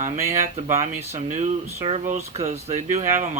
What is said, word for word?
I may have to buy me some new servos because they do have them